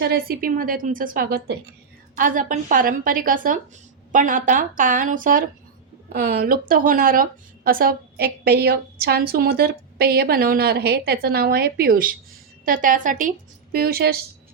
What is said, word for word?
रेसिपीमध्ये तुमचं स्वागत आहे। आज आपण पारंपरिक असं पण आता काळानुसार लुप्त होणारं असं एक पेय, छान सुमधुर पेय बनवणार आहे। त्याचं नाव आहे पियुष। तर त्यासाठी पियुष